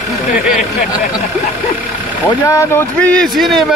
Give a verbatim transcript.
On a un autre vie ici, les mecs.